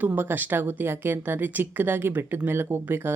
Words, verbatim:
ತುಂಬ ಕಷ್ಟ ಆಗುತ್ತೆ. ಯಾಕೆ ಅಂತಂದರೆ ಚಿಕ್ಕದಾಗಿ ಬೆಟ್ಟದ ಮೇಲಕ್ಕೆ ಹೋಗ್ಬೇಕಾಗುತ್ತೆ.